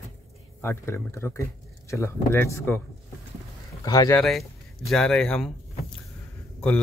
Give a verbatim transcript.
आठ kilometre. Okay चलो let's go. कहाँ जा रहे जा रहे हम